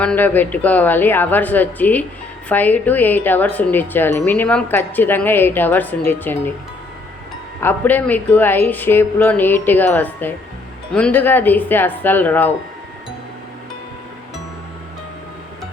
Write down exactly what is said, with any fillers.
ఓవెన్లో పెట్టుకోవాలి. అవర్స్ వచ్చి five to eight hours ఉండించాలి. Minimum ఖచ్చితంగా ఎయిట్ అవర్స్ ఉండించండి. అప్పుడే మీకు ఐ షేప్లో నీట్గా వస్తాయి. ముందుగా తీస్తే అస్సలు రావు.